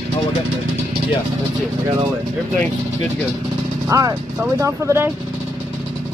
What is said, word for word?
Oh, I got that. Yeah, that's it. I got all that. Everything's good to go. All right, so we done for the day?